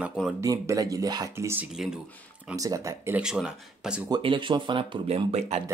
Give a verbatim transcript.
na kono den bɛɛ lajɛlen hakili sigilen do an bɛ se ka taa élection na parce que ko élection fana problème bɛ a